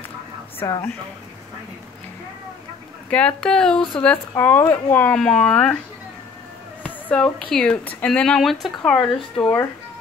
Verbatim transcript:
So, got those. So that's all at Walmart. So cute. And then I went to Carter's store.